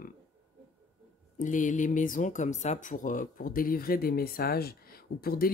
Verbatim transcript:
les, les maisons comme ça pour, pour délivrer des messages ou pour délivrer